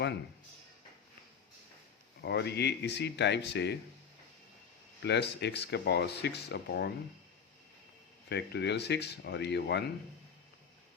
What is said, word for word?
one, और ये इसी टाइप से प्लस एक्स का power six upon factorial six, और ये वन